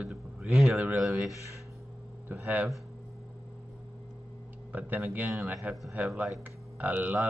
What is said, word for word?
really, really wish to have. But then again, I have to have like a lot